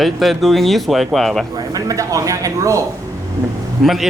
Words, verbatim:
แต่ดูอย่างนี้สวยกว่าป่ะมันมันจะออกแนวแอนดูโรมัน